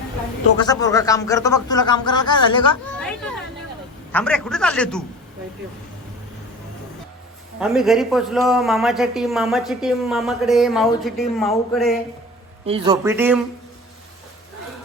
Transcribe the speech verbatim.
तो कसा पोरगा काम करतो बघ. तुला काम करायला काय झाले का? थांब रे, कुठे चालले तू? आम्ही घरी पोहोचलो. मामाच्या टीम मामाची टीम मामाकडे, माऊची टीम माऊकडे, ही झोपी टीम